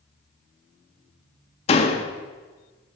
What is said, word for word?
(no speech)